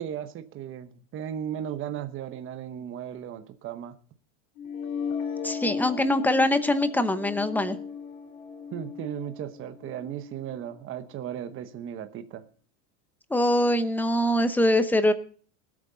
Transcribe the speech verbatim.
y hace que te den menos ganas de orinar en un mueble o en tu cama. Sí, aunque nunca lo han hecho en mi cama, menos mal. Tienes mucha suerte. A mí sí me lo ha hecho varias veces mi gatita. Ay, no, eso debe ser